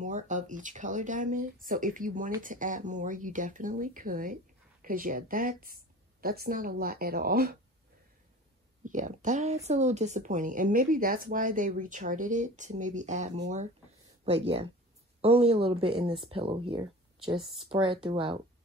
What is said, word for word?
more of each color diamond. So if you wanted to add more, you definitely could. Because yeah, that's that's not a lot at all. Yeah, that's a little disappointing. And maybe that's why they recharted it, to maybe add more. But yeah, only a little bit in this pillow here. Just spread throughout